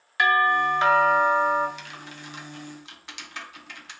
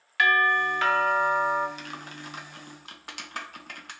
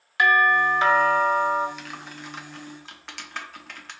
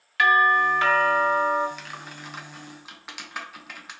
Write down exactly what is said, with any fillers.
(no speech)